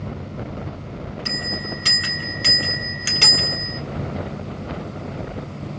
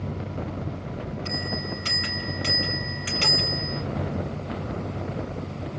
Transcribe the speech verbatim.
(no speech)